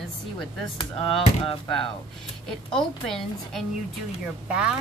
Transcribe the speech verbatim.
and see what this is all about. It opens and you do your back